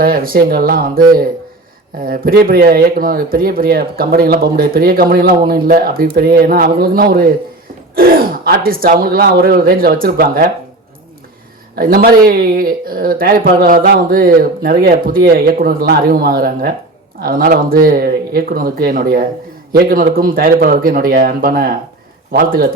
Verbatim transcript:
விஷயங்கள்லாம் வந்து பெரிய பெரிய இயக்குனர் பெரிய பெரிய கம்பெனிகள்லாம் போக முடியாது. பெரிய கம்பெனிலாம் ஒன்றும் இல்லை அப்படி பெரிய, ஏன்னா அவங்களுக்குன்னா ஒரு ஆர்டிஸ்ட் அவங்களுக்குலாம் ஒரே ஒரு ரேஞ்சில் வச்சுருப்பாங்க. இந்த மாதிரி தயாரிப்பாளர்களாக தான் வந்து நிறைய புதிய இயக்குநர்கள்லாம் அறிமுகமாகறாங்க. அதனால் வந்து இயக்குனருக்கு என்னுடைய இயக்குனருக்கும் தயாரிப்பாளருக்கும் என்னுடைய அன்பான வாழ்த்துக்களை